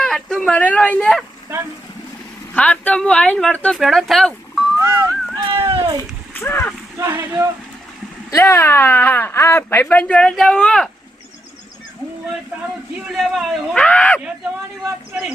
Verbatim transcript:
તું મને લઈ લે હા તો હું આઈને વળતો ભેડો થાવ લે આ ભાઈબંધ જોડે જાવ હું તારો જીવ લેવા આવ્યો એ જવાની વાત કરી